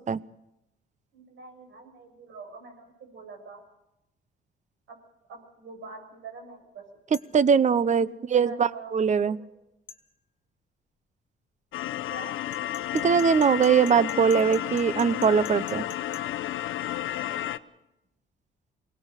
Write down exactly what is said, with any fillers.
है। नहीं यार नहीं बुरा होगा, मैंने उससे बोला था। अब अब वो बात नहीं करा, मैं नहीं कर सकती। कितने दिन हो गए ये इस बात बोले हुए? कितने दिन हो गए ये बात बोले हुए कि अनफॉलो करते हैं?